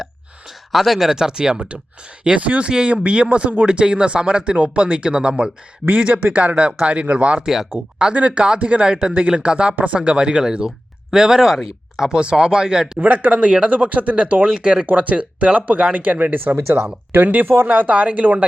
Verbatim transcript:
അതെങ്ങനെ ചർച്ച ചെയ്യാൻ പറ്റും? എസ് യു സി ഐയും ബി എം എസും കൂടി ചെയ്യുന്ന സമരത്തിനൊപ്പം നിൽക്കുന്ന നമ്മൾ ബി ജെ പിക്കാരുടെ കാര്യങ്ങൾ വാർത്തയാക്കൂ. അതിന് കാഥികനായിട്ട് എന്തെങ്കിലും കഥാപ്രസംഗ വരികൾ എഴുതൂ. വിവരം അറിയും. അപ്പോൾ സ്വാഭാവികമായിട്ട് ഇവിടെ കിടന്ന് ഇടതുപക്ഷത്തിൻ്റെ തോളിൽ കയറി കുറച്ച് തിളപ്പ് കാണിക്കാൻ വേണ്ടി ശ്രമിച്ചതാണ്. ട്വൻറ്റി ഫോറിനകത്ത് ആരെങ്കിലും ഉണ്ടെങ്കിൽ